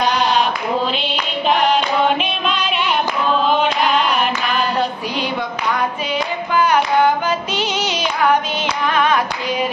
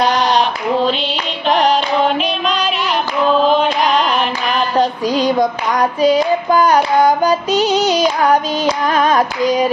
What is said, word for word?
પૂરી કરો ને મારા ભોળાનાથ. શિવ પાસે પાર્વતી આવ્યા છે.